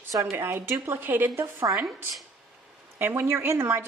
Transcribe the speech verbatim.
So I'm, I duplicated the front, and when you're in them, I